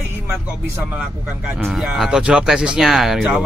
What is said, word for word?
Imat kok bisa melakukan kajian atau jawab tesisnya kan gitu.